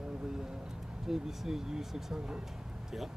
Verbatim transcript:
The uh, A B C U six hundred. Yeah.